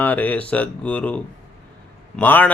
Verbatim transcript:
रे सद्गुरु माण